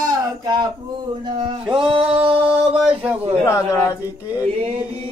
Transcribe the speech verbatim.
कापून शोभ शोभ राजाची केली